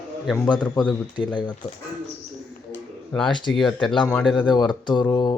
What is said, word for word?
ಎಂಬತ್ತು ರೂಪಾಯಿದು ಬಿಟ್ಟಿಲ್ಲ ಇವತ್ತು. ಲಾಸ್ಟಿಗೆ ಇವತ್ತೆಲ್ಲ ಮಾಡಿರೋದೇ ವರ್ತೂರು